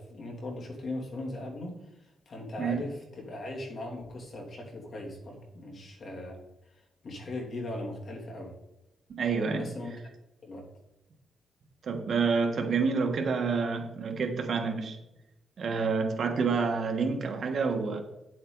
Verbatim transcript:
إن أنت برضه شُفت Game of Thrones قبله، فأنت امم. عارف تبقى عايش معاهم القصة بشكل كويس برضه، مش مش حاجة جديدة ولا مختلفة أوي، ايوه بس ايوه. ممتعة في نفس الوقت. طب آه، طب جميل، لو كده لو كده اتفقنا يا باشا. آه، تبعت لي بقى لينك او حاجه و...